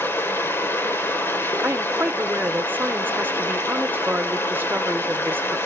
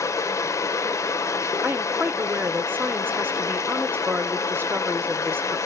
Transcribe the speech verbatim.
I am quite aware that science has to be on its guard with discoveries of this